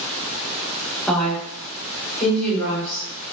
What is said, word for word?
I. Indian rice.